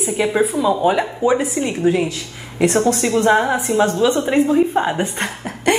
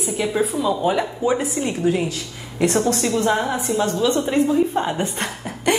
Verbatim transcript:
Esse aqui é perfumão. Olha a cor desse líquido, gente. Esse eu consigo usar assim umas duas ou três borrifadas, tá?